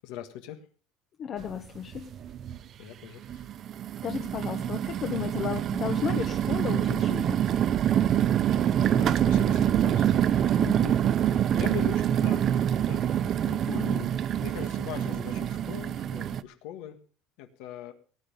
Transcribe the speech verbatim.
Здравствуйте. Рада вас слышать. Я тоже. Скажите, пожалуйста, вот как вы думаете, лав должна ли школа учить жизни? Я думаю, что да. Да. Мне кажется, важная задача школ- ну, школы– это